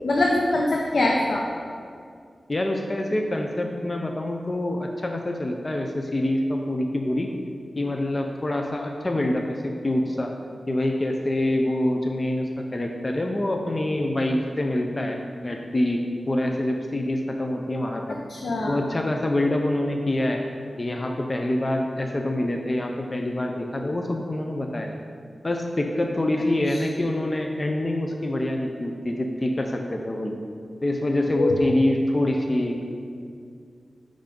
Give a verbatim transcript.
मतलब कंसेप्ट क्या है उसका? यार उसका ऐसे कंसेप्ट मैं बताऊं तो अच्छा खासा चलता है वैसे सीरीज का पूरी की पूरी, कि मतलब थोड़ा सा अच्छा बिल्डअप है, ऐसे क्यूट सा, कि भाई कैसे वो जो मेन उसका कैरेक्टर है वो अपनी वाइफ से मिलता है एट दी, पूरा ऐसे जब सीरीज खत्म होती है वहां तक। अच्छा। तो अच्छा खासा बिल्डअप उन्होंने किया है कि यहाँ पे पहली बार ऐसे तो मिले थे, यहाँ पे पहली बार देखा था, वो सब उन्होंने बताया। बस दिक्कत थोड़ी सी ये है ना कि उन्होंने एंडिंग उसकी बढ़िया नहीं की थी जितनी कर सकते थे वो लोग, तो इस वजह से वो सीरीज थोड़ी सी